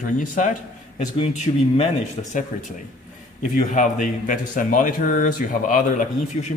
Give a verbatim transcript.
training side is going to be managed separately. If you have the VettaSan monitors, you have other like infusion